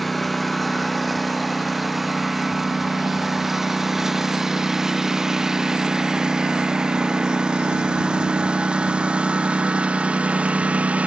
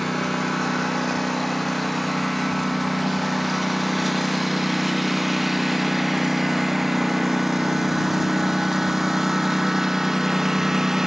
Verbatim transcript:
(no speech)